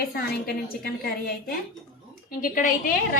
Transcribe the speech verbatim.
ఇంకా నేను chicken curry అయితే ఇంక ఇక్కడైతే